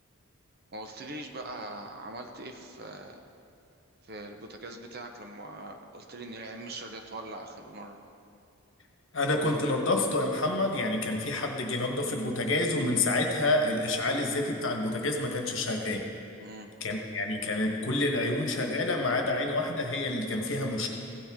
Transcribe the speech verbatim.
ما قلتليش بقى عملت ايه في في البوتاجاز بتاعك لما قلت لي ان العين مش راضية تولع اخر مرة. انا كنت نظفته يا محمد، يعني كان في حد جه نظف البوتاجاز، ومن ساعتها الاشعال الذاتي بتاع البوتاجاز ما كانش شغال. امم. كان يعني كانت كل العيون شغاله ما عدا عين واحده هي اللي كان فيها مشكله.